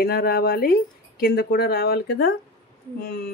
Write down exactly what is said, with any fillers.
పైన రావాలి కింద కూడా రావాలి కదా.